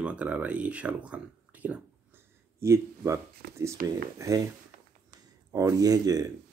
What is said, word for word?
करा रहा है ये शाहरुख खान, ठीक है ना, ये बात इसमें है। और यह जो